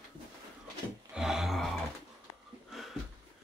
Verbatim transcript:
Wow.